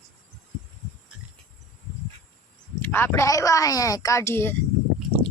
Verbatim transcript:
આપણે આવ્યા અહીંયા કાઢીએ